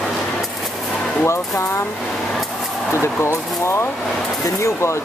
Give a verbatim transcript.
Welcome to the Golden Wall, the new Golden